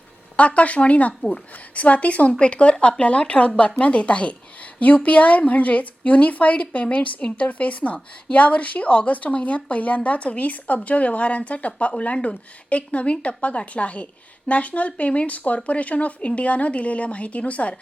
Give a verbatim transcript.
आकाशवाणी नागपूर. स्वाती सोनपेटकर आपल्याला ठळक बातम्या देत आहे. यू पी आय म्हणजेच युनिफाईड पेमेंट्स इंटरफेसनं यावर्षी ऑगस्ट महिन्यात पहिल्यांदाच वीस अब्ज व्यवहारांचा टप्पा ओलांडून एक नवीन टप्पा गाठला आहे. नॅशनल पेमेंट्स कॉर्पोरेशन ऑफ इंडियानं दिलेल्या माहितीनुसार